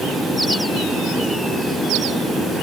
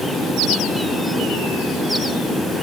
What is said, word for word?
(no speech)